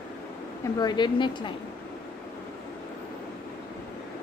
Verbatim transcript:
embroidered neckline.